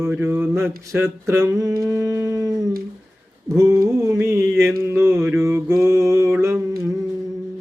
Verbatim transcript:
ഒരു നക്ഷത്രം ഭൂമി എന്നൊരു ഗോളം